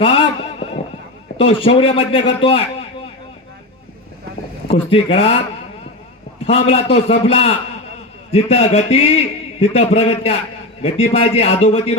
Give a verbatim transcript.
तो शौर्य मध्य करतोय. कुस्ती खेळात थांबला तो संपला. जिथं गती तिथं प्रगती. गती पाहिजे, अधोगती